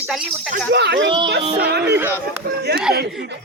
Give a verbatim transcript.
தள்ளி விட்டா